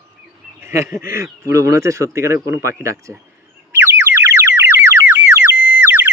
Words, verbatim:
পুরো মনে হচ্ছে সত্যিকারের কোনো পাখি ডাকছে।